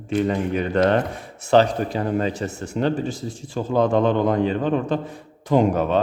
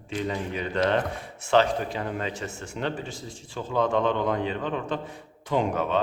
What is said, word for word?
deyilən yerdə, Sakit Okeanın mərkəz hissəsində bilirsiniz ki, çoxlu adalar olan yer var. Orada Tonga var.